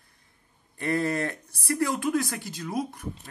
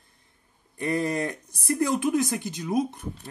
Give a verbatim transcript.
É, se deu tudo isso aqui de lucro,